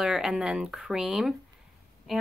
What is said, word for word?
and then cream.